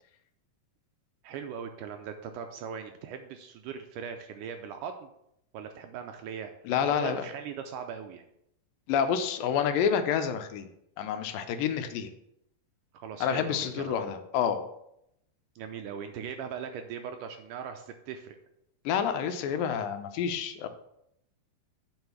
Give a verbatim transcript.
حلو قوي الكلام ده. انت طب ثواني، بتحب الصدور الفراخ اللي هي بالعظم ولا بتحبها مخليه؟ لا لا موضوع لا لا. المخلي ده صعب قوي يعني. لا بص، هو انا جايبها جاهزه مخليه، انا مش محتاجين نخليه. خلاص انا بحب حلو قوي الصدور الكلام ده. لوحدها اه. جميل قوي. انت جايبها بقى لك قد ايه برضه عشان نعرف اذا بتفرق؟ لا لا، لسه جايبها مفيش.